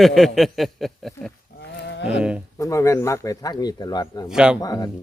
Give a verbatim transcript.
มันมาแม่นมักไปทางนี้ตลอดนะ